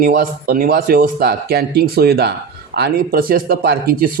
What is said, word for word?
निवास निवास व्यवस्था, कॅन्टीन सुविधा आणि प्रशस्त पार्किंगची